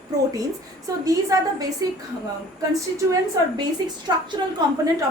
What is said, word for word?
proteins. So these are the basic uh, constituents or basic structural component of